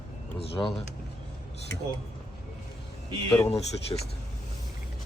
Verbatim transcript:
Розжали. Все. О. І... Тепер воно все чисте.